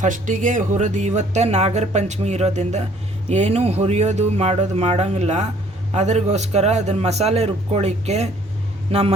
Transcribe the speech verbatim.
ಫಸ್ಟಿಗೆ ಹುರಿದು ಇವತ್ತು ನಾಗರ ಪಂಚಮಿ ಇರೋದ್ರಿಂದ ಏನೂ ಹುರಿಯೋದು ಮಾಡೋದು ಮಾಡೋಂಗಿಲ್ಲ. ಅದ್ರಿಗೋಸ್ಕರ ಅದನ್ನು ಮಸಾಲೆ ರುಬ್ಕೊಳ್ಳಿಕ್ಕೆ ನಮ್ಮ